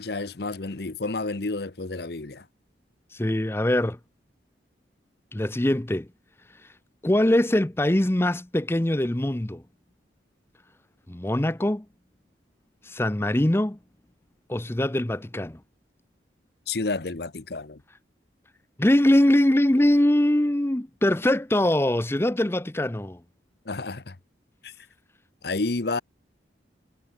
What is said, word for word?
ya es más vendido, fue más vendido después de la Biblia. Sí, a ver, la siguiente. ¿Cuál es el país más pequeño del mundo? ¿Mónaco, San Marino o Ciudad del Vaticano? Ciudad del Vaticano. ¡Gling, gling, gling, gling, gling! ¡Perfecto! Ciudad del Vaticano. Ahí va